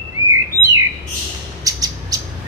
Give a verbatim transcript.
(no speech)